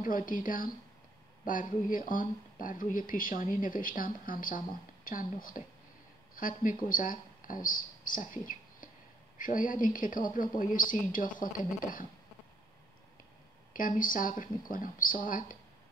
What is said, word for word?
را دیدم. بر روی آن بر روی پیشانی نوشتم همزمان چند نقطه. ختم گذر از سفیر. شاید این کتاب را بایستی اینجا خاتمه دهم. کمی صبر می کنم. ساعت